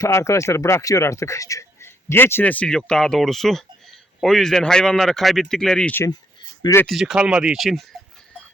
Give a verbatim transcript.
arkadaşlar bırakıyor artık. Geç nesil yok daha doğrusu. O yüzden hayvanları kaybettikleri için, üretici kalmadığı için